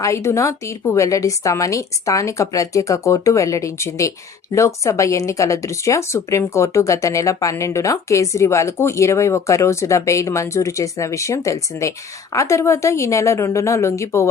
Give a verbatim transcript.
ఐదున తీర్పు వెల్లడిస్తామని స్థానిక ప్రత్యేక కోర్టు వెల్లడించింది. లోక్సభ ఎన్నికల దృష్ట్యా సుప్రీంకోర్టు గత నెల పన్నెండున కేజ్రీవాల్ కు ఇరవై ఒక్క రోజుల బెయిల్ మంజూరు చేసిన విషయం తెలిసిందే. ఆ తర్వాత ఈ నెల రెండున లొంగిపోవాలి